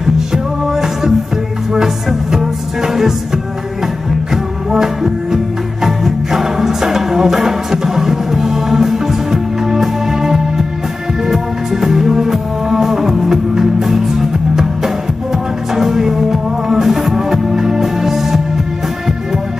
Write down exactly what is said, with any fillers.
Show us the faith we're supposed to display. Come what may, come take our walk to the Lord. Walk to your Lord. What do you want from us? What